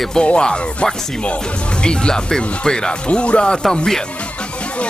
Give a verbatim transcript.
Elevó al máximo y la temperatura también.